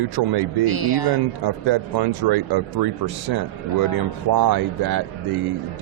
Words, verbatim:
Neutral may be, even a Fed funds rate of three percent would imply that the